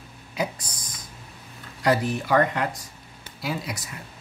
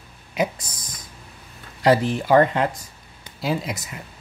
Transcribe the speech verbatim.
x, uh, the r hat and x hat.